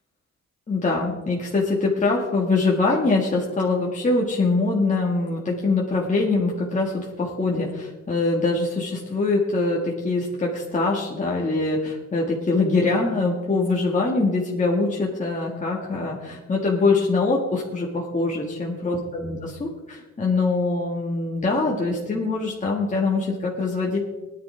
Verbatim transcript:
Да, и, кстати, ты прав, выживание щас стало вообще очень модным таким направлением в как раз вот в походе. Э, даже существуют, э, такие ст как стаж, да, или, э, такие лагеря, э, по выживанию, где тебя учат, э, как, а ну, это больше на отпуск уже похоже, чем просто на досуг. Но, м, да, то есть ты можешь там тебя научат, как разводить